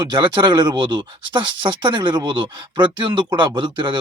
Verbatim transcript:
ಜಲಚರಗಳಿರ್ಬೋದು, ಸಸ್ತನಿಗಳಿರ್ಬೋದು, ಪ್ರತಿಯೊಂದು ಕೂಡ ಬದುಕ್ತಿರೋದೇ